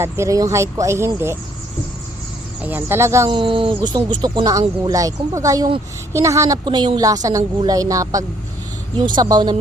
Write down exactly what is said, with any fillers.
Pero yung height ko ay hindi. Ayan, talagang gustong gusto ko na ang gulay. Kumbaga yung hinahanap ko na yung lasa ng gulay na pag yung sabaw na